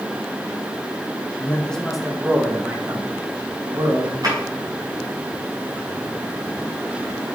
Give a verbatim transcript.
And then this must have broken in my tongue. World.